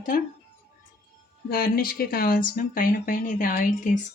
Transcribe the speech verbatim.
గార్నిష్కి కావాల్సిన పైన పైన ఇది ఆయిల్ తీసుకు